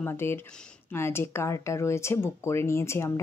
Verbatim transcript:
আমাদের যে কারটা রয়েছে বুক করে নিয়েছি আমরা।